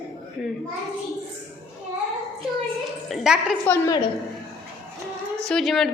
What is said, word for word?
ಡಾಕ್ಟ್ರಿಗೆ ಫೋನ್ ಮಾಡು, ಸೂಜಿ ಮಾಡಿ